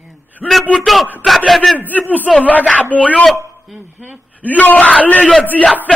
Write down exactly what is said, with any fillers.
Mais pourtant, quatre-vingt-dix pour cent vagabond yo, yo allé, yo dit a fait